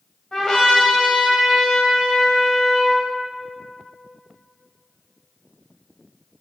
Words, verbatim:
(no speech)